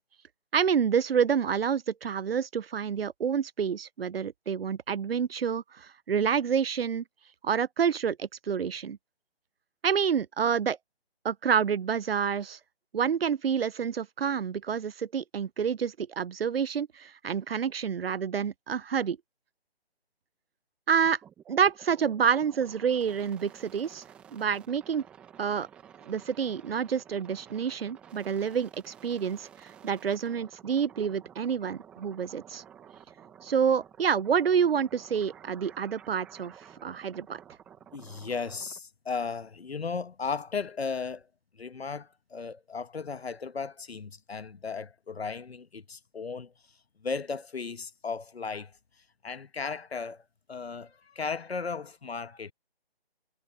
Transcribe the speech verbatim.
I mean, this rhythm allows the travelers to find their own space, whether they want adventure, relaxation, or a cultural exploration. I mean, uh, the uh, crowded bazaars, one can feel a sense of calm because the city encourages the observation and connection rather than a hurry. Uh, that such a balance is rare in big cities, but making uh, the city not just a destination but a living experience that resonates deeply with anyone who visits. So, yeah, what do you want to say are the other parts of uh, Hyderabad? Yes, uh, you know, after a remark, uh, after the Hyderabad seems and that rhyming its own, where the face of life and character, uh, character of market